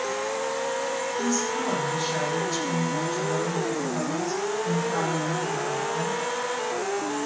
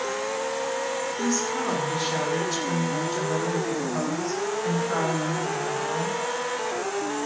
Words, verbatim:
Please follow the challenge when you want to learn the difficulties in Parliament of Africa.